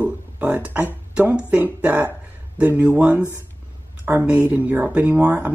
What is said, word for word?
but I don't think that the new ones are made in Europe anymore. I'm